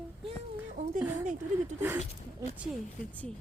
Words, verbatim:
엉덩이 엉덩이 두리기 두리기. 옳지 그렇지.